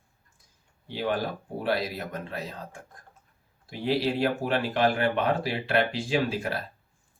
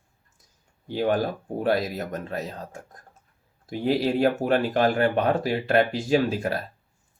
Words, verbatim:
ये वाला पूरा एरिया बन रहा है यहाँ तक। तो ये एरिया पूरा निकाल रहे हैं बाहर, तो ये ट्रेपीजियम दिख रहा है।